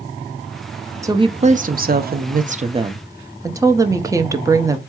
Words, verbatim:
So he placed himself in the midst of them, and told them he came to bring them